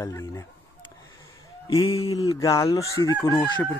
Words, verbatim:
galline. Il gallo si riconosce per